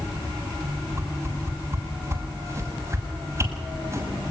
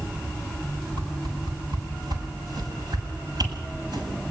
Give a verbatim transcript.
(no speech)